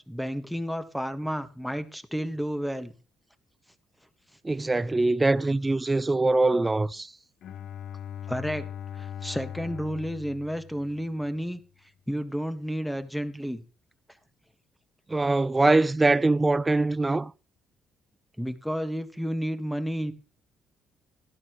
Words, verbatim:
banking or pharma might still do well. Exactly, that reduces overall loss. Correct. Second rule is invest only money you don't need urgently Uh, why is that important now? because if you need money